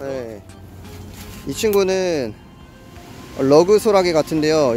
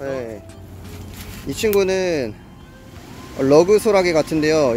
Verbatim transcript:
네. 이 친구는 러그 소라게 같은데요.